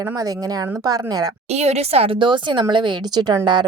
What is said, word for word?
അതെങ്ങനെയാണെന്ന് പറഞ്ഞുതരാം. ഈ ഒരു സർദോസി നമ്മൾ മേടിച്ചിട്ടുണ്ടായിരുന്നു.